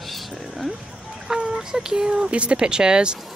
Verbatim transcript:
Show them. Oh, so cute. These are the pictures.